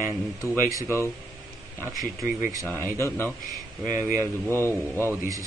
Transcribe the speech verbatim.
and two weeks ago, actually three weeks, I don't know, where we have the whoa, whoa, this is